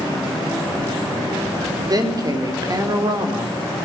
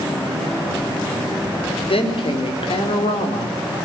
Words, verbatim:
Then came a panorama.